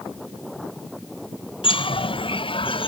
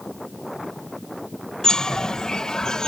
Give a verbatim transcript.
(no speech)